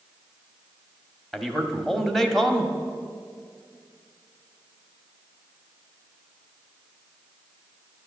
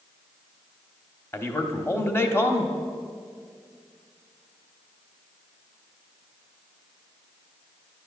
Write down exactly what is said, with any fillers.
Have you heard from home today, Tom?